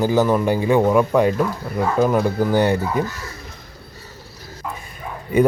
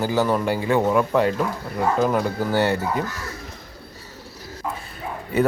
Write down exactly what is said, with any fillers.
ഇല്ലെന്നുണ്ടെങ്കിൽ ഉറപ്പായിട്ടും റിട്ടേൺ എടുക്കുന്നതായിരിക്കും. ഇത്